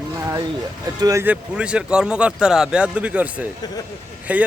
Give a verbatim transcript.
একটু এই যে পুলিশের কর্মকর্তারা বেয়াদবি করছে।